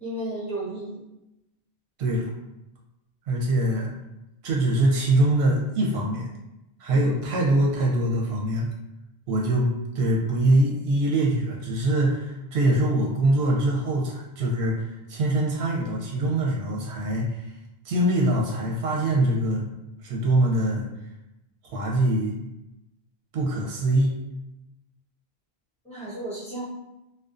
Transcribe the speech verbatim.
因为有利益。对了，而且这只是其中的一方面，还有太多太多的方面了，我就对不一一一列举了。只是这也是我工作之后才，就是亲身参与到其中的时候才经历到，才发现这个是多么的滑稽、不可思议。那还是我睡觉。